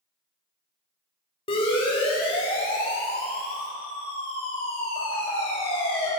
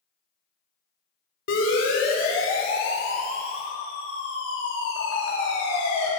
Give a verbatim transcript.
(no speech)